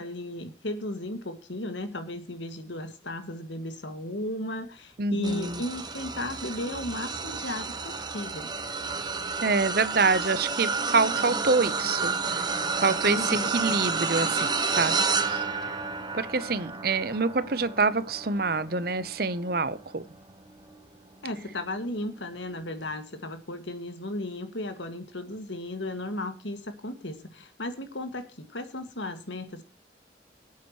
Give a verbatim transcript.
ali reduzir um pouquinho, né, talvez em vez de duas taças, beber só uma, e Uhum. e tentar beber o máximo de água possível. É verdade, acho que fal faltou isso, faltou esse equilíbrio, assim, sabe. Porque assim, eh, o meu corpo já estava acostumado, né, sem o álcool. É, você estava limpa, né, na verdade, você estava com o organismo limpo e agora introduzindo, é normal que isso aconteça. Mas me conta aqui, quais são suas metas